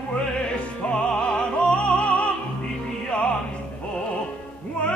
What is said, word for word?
Questa non di pianto